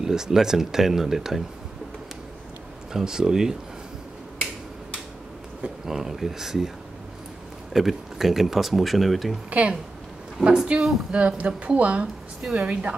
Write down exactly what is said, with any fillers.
less than ten at that time. How slowly? Oh, okay, let's see. Every can can pass motion everything. Can, but still the the pool uh, still very dark.